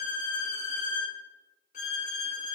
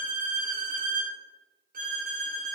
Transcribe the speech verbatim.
(no speech)